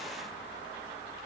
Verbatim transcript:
(no speech)